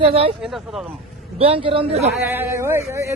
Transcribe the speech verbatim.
ব্যাংকের